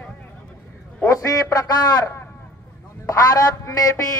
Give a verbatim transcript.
उसी प्रकार भारत में भी